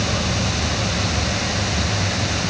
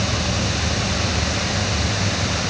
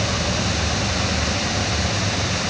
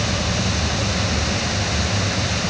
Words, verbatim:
(no speech)